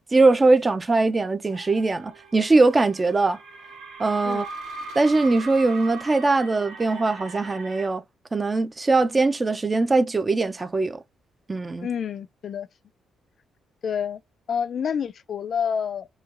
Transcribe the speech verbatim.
肌肉稍微长出来一点了，紧实一点了，你是有感觉的，嗯、呃，但是你说有什么太大的变化，好像还没有，可能需要坚持的时间再久一点才会有。嗯嗯，是的，是，对，呃，那你除了